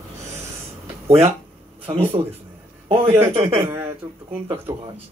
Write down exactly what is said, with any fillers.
おや寂しそうですね。あいやちょっとねちょっとコンタクトが